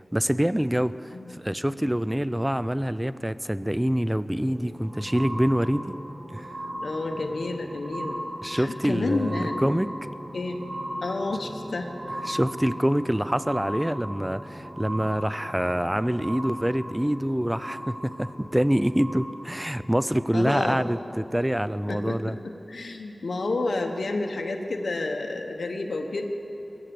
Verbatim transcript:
بس بيعمل جو. ف شُفتِ الأغنية اللي هو عملها اللي هي بتاعة صدقيني لو بإيدي كنت أشيلِك بين وريدي؟ آه جميلة، جميلة. شُفتِ كمان الcomic؟ إيه؟ آه شُفتها. شُفتِ الcomic اللي حصل عليها لمّا لمّا راح عامل إيده فارد إيده وراح تاني إيده، مصر كلّها آه. قعدت تتريق على الموضوع ده. ما هو بيعمل حاجات كده غريبة وبي